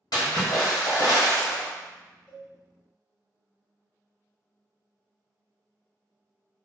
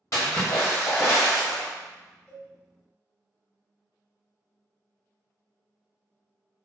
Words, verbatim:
(no speech)